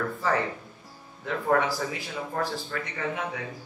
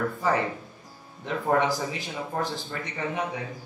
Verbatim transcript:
five. Therefore, ang summation of forces vertical natin